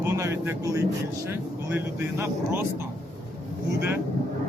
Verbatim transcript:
або навіть деколи більше, коли людина просто буде